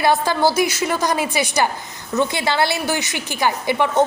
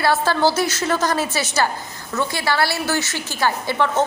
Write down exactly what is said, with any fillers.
রাস্তার মধ্যেই শিলতাহানির চেষ্টা, রুখে দাঁড়ালেন দুই শিক্ষিকা। এরপর